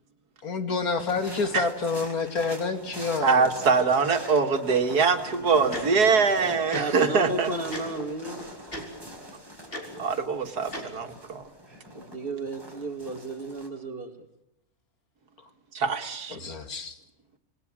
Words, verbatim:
اون دو نفری که ثبت نام نکردن کیان؟ ارسلان عقده‌ای هم تو بازیه. ثبت نام بکنم. آره بابا ثبت نام کن. دیگه به یه وازلین هم بذار بذار. چشم.